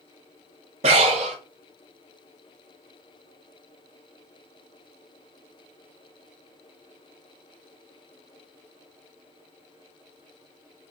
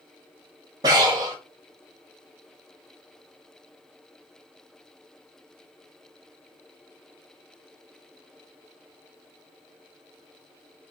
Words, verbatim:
(no speech)